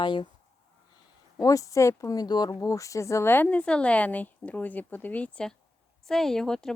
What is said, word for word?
Ось цей помідор був ще зелений-зелений, друзі, подивіться. Це його треба